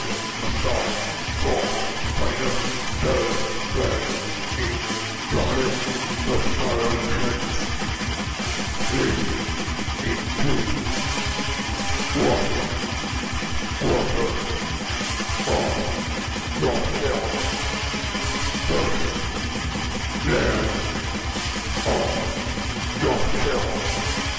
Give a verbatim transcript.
(no speech)